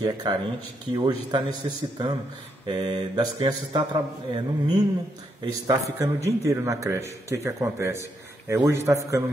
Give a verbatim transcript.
que é carente, que hoje está necessitando é, das crianças estar, é, no mínimo, estar ficando o dia inteiro na creche. O que que acontece? É, hoje está ficando